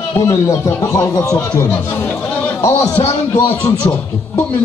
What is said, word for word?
Bu millete, bu halka çok görmez. Ama senin duacın çoktur. Bu